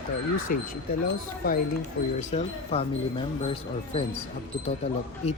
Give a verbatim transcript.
Uh, usage, it allows filing for yourself, family members, or friends up to total of eight